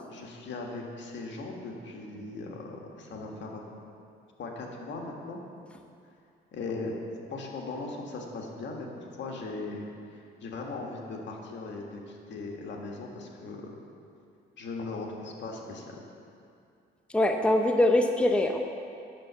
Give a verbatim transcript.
Je suis avec ces gens depuis, euh, ça va faire trois à quatre mois maintenant. Et franchement, dans l'ensemble, ça se passe bien, mais parfois j'ai j'ai vraiment envie de partir et de quitter la maison parce que je ne me retrouve pas spécial. Ouais, t'as envie de respirer, hein.